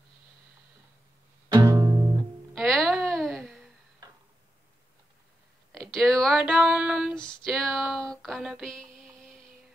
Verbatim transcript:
Yeah. They do or don't, I'm still gonna be